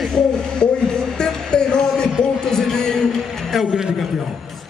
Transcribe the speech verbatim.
Com oitenta e nove pontos e meio, é o grande campeão.